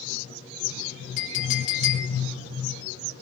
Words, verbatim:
(no speech)